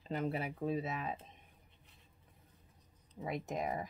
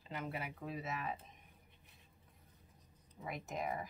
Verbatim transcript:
And I'm going to glue that right there.